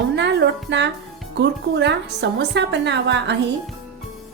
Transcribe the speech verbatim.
ઘઉંના લોટના કુરકુરા સમોસા બનાવવા અહીં